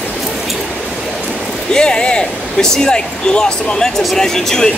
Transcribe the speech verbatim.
Yeah, yeah. But see, like, you lost the momentum, but as you do it,